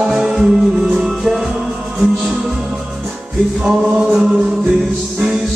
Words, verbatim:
If all of this is